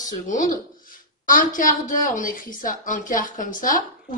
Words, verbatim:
secondes. Un quart d'heure, on écrit ça un quart comme ça, ou